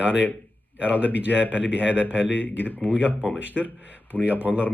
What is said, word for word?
Yani herhalde bir C H P'li, bir H D P'li gidip bunu yapmamıştır. Bunu yapanlar